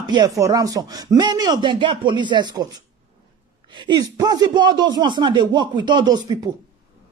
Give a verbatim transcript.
appear for ransom. Many of them get police escort. It's possible all those ones now they work with all those people.